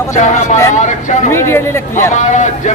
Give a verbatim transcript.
Media clear.